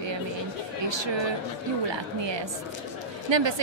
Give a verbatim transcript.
élmény, és jó látni ezt. Nem beszél